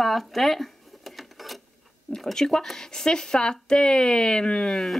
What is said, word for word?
fate eccoci qua, se fate mh,